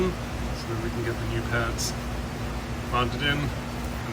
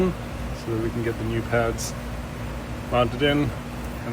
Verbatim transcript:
so that we can get the new pads mounted in.